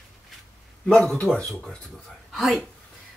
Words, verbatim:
まず言葉で紹介してください。はい、